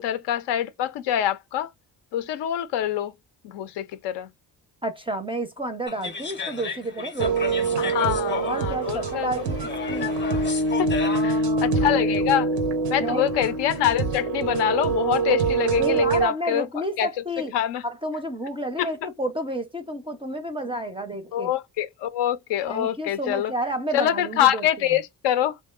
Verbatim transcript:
उधर का साइड पक जाए आपका, तो उसे रोल कर लो भूसे की तरह। अच्छा, मैं इसको अंदर डाल के इसको डोसे की तरह रोल। हाँ हाँ, रोल कर लो। अच्छा लगेगा। मैं तो वो कह रही थी यार नारियल चटनी बना लो, बहुत टेस्टी लगेगी, लेकिन आपके केचप से खाना। अब तो मुझे भूख लगी, मैं इसको फोटो भेजती हूँ तुमको, तुम्हें भी मजा आएगा देख के। ओके ओके ओके, चलो चलो फिर खा के टेस्ट करो।